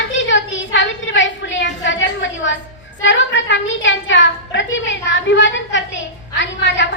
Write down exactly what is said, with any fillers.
क्रांतीज्योती सावित्रीबाई फुले यांचा जन्मदिवस. सर्वप्रथम मी त्यांच्या प्रतिमेला अभिवादन करते आणि माझ्या